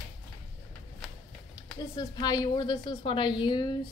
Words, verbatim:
This is Pioneer. This is what I use.